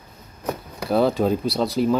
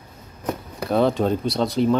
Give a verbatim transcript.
ke dua ribu seratus lima